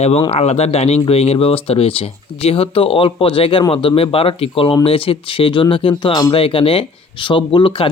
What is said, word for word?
এবং আলাদা ডাইনিং ড্রয়িংয়ের ব্যবস্থা রয়েছে। যেহেতু অল্প জায়গার মাধ্যমে বারোটি কলম নিয়েছি সেই জন্য কিন্তু আমরা এখানে সবগুলো কাজ